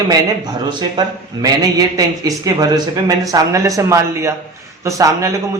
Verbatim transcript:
मैंने भरोसे पर मैंने ये टेंशन इसके भरोसे पे मैंने सामने वाले से मान लिया, तो सामने वाले को